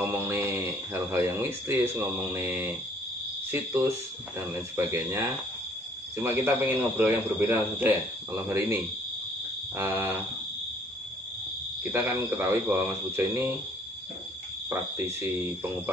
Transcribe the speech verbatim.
ngomong nih hal-hal yang mistis, ngomong nih situs dan lain sebagainya. Cuma kita pengen ngobrol yang berbeda saja ya malam hari ini. Uh, kita kan ketahui bahwa Mas Pujo ini praktisi pengobatan